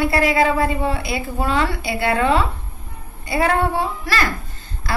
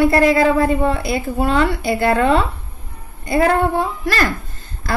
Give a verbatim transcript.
एगार बाहर एक गुणन एगार एगार हम ना